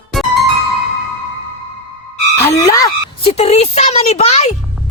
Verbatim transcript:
Hala! Si Teresa Manibay!